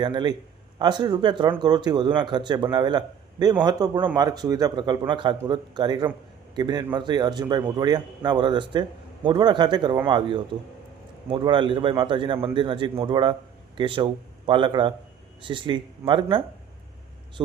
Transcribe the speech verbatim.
ધ્યાને લઈ આશરે રૂપિયા ત્રણ કરોડથી વધુના ખર્ચે બનાવેલા બે મહત્વપૂર્ણ માર્ગ સુવિધા પ્રકલ્પોના ખાતમુહૂર્ત કાર્યક્રમ કેબિનેટ મંત્રી અર્જુનભાઈ મોઢવાડિયાના વરદ હસ્તે મોઢવાડા ખાતે કરવામાં આવ્યું હતું. મોઢવાડા લીરબાઈ માતાજીના મંદિર નજીક મોઢવાડા કેશવ પાલકડા સિસલી માર્ગના